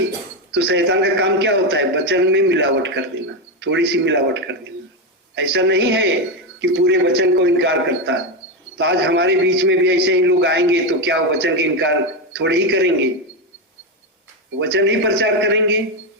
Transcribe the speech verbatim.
तो शैतान का काम क्या होता है? वचन में मिलावट कर देना, थोड़ी सी मिलावट कर देना। ऐसा नहीं है कि पूरे वचन को इनकार करता है। तो आज हमारे बीच में भी ऐसे ही लोग आएंगे तो क्या वचन के इनकार थोड़े ही करेंगे? वचन ही प्रचार करेंगे,